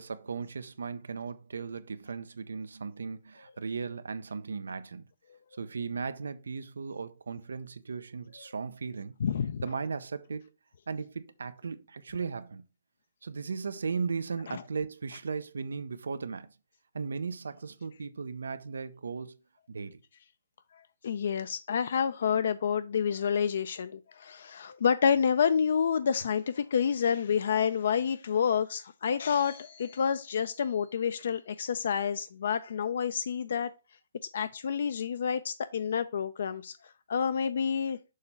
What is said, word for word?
Subconscious mind cannot tell the difference between something real and something imagined. So if we imagine a peaceful or confident situation with strong feeling, the mind accept it, and if it actually actually happened. So this is the same reason athletes visualize winning before the match, and many successful people imagine their goals daily. Yes, I have heard about the visualization, but I never knew the scientific reason behind why it works. I thought it was just a motivational exercise, but now I see that it actually rewrites the inner programs. Uh, maybe